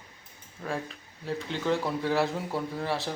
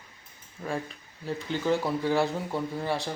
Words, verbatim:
Right left click করে কনফিগারে আসবেন। কনফিগারে আসার